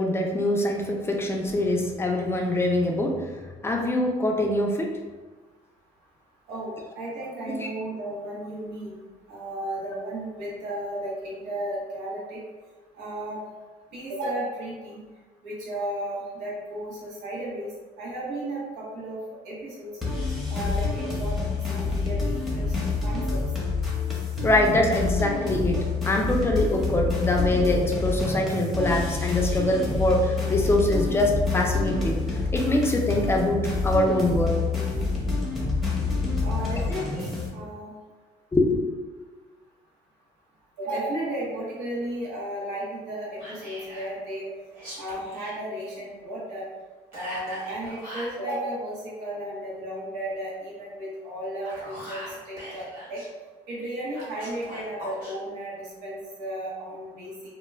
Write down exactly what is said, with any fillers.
That new scientific fiction series everyone raving about. Have you caught any of it? Oh, I think I know the one you mean. Uh, the one with uh, like intergalactic uh, peace uh, treaty, which uh, that goes uh, sideways. I have been a couple of episodes uh, that it brought up some really interesting concepts. Right, that's exactly it. I'm totally awkward. The way they explore societal collapse and the struggle for resource is just fascinating. It makes you think about our own world. Uh, definitely. Uh, Definitely, I particularly uh, liked the episodes where they uh, had a ration water, uh, and it felt like a vertical and a grounded, uh, even with all uh, futuristic uh, tech. It really highlighted our own uh, dispense uh, on basic